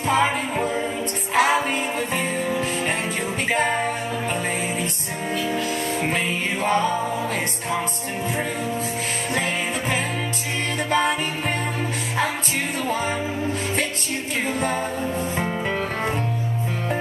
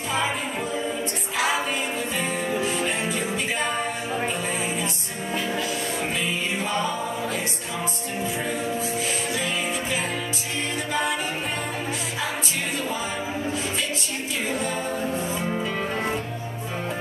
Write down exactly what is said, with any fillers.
parting words as I leave with you, and you'll be gone, a lady soon. May you always constant prove. Lay the pen to the burning room, and to the one that you do love.